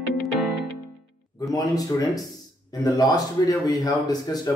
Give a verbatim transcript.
Good morning students. In the last video we have discussed